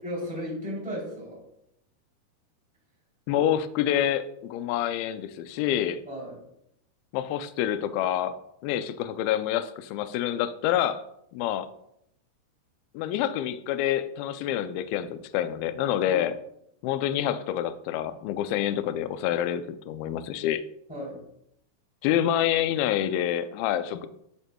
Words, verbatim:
いや、それ行ってみたいっすわ。まあ、往復でごまん円ですし、はまあ、ホステルとか、ね、宿泊代も安く済ませるんだったら、まあ、まあ、にはくみっかで楽しめるんで、キアンと近いので。なのい。はで、本当ににはくとかだったら、もうごせんえんとかで抑えられると思いますし、い。はじゅうまん円以内で、はい、食、